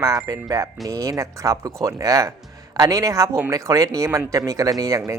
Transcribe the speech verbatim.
มาเป็นแบบนี้นะครับทุกคนเอออันนี้นะครับผมในเคสนี้มันจะมีกรณีอย่างหนึ่ง